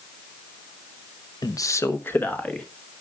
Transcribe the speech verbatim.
And so could I.